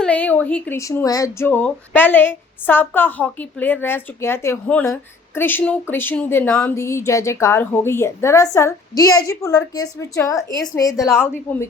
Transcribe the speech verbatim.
ਲਈ ਉਹੀ ਕ੍ਰਿਸ਼ਨੂ ਹੈ ਜੋ ਪਹਿਲੇ ਸਾਬਕਾ ਹਾਕੀ ਪਲੇਅਰ ਰਹਿ ਚੁੱਕਿਆ ਤੇ ਹੁਣ ਕ੍ਰਿਸ਼ਨੂ ਕ੍ਰਿਸ਼ਨੂ ਦੇ ਨਾਮ ਦੀ ਜੈ ਜੈਕਾਰ ਹੋ ਗਈ ਹੈ। ਦਰਅਸਲ ਡੀ ਆਈ ਜੀ ਭੁੱਲਰ ਕੇਸ ਵਿੱਚ ਇਸ ਨੇ ਦਲਾਲ ਦੀ ਭੂਮਿਕਾ